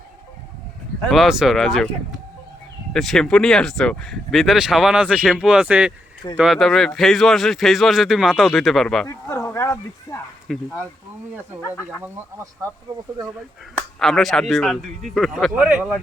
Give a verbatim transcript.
ভালো আছো রাজু? শ্যাম্পু নিয়ে আসছো, ভিতরে সাবান আছে, শ্যাম্পু আছে, তোমার তারপরে ফেস ওয়াশ, ফেস ওয়াশে তুমি মাথাও ধুইতে পারবা। আমরা সাত